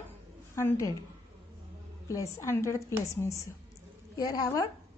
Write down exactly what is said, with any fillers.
one hundred plus one hundred plus means here have a